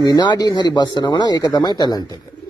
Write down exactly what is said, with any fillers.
විනාඩියෙන් හරි බස්සනවා නම් ඒක තමයි ටැලන්ට් එක.